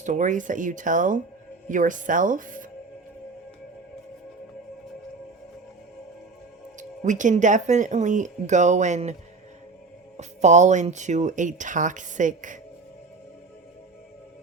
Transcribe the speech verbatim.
stories that you tell yourself, we can definitely go and fall into a toxic